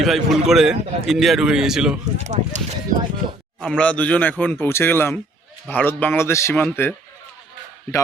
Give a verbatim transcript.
ভাই ভুল করে ইন্ডিয়া ঢুকে গিয়েছিল। আমরা দুজন এখন পৌঁছে গেলাম ভারত বাংলাদেশ সীমান্তে।